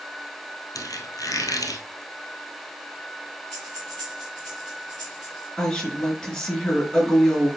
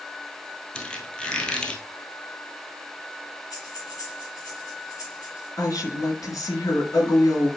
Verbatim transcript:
I should like to see her ugly old